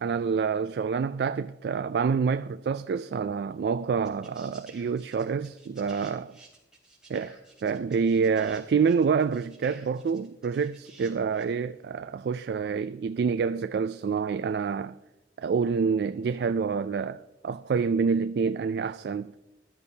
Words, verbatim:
انا ال- الشغلانه بتاعتي بت... بعمل مايكرو تاسكس على موقع يو اتش ار اس. بي... في منه بقى بروجكتات، برضه بروجكتس بيبقى ايه، اخش يديني اجابه الذكاء الاصطناعي، انا اقول ان دي حلوه ولا اقيم بين الاتنين انهي احسن.